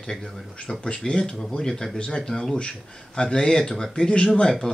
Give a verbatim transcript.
Я говорю, что после этого будет обязательно лучше. А для этого переживай.